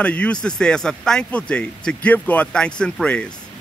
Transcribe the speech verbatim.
I used to say it's a thankful day to give God thanks and praise.